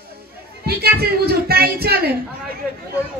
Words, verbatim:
ঠিক আছে হুজুর তাই চলেন।